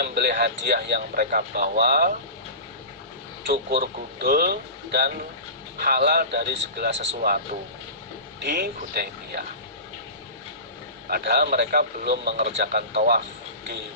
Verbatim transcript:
membeli hadiah yang mereka bawa, cukur gundul dan halal dari segala sesuatu di Hudaybiyah. Padahal mereka belum mengerjakan tawaf di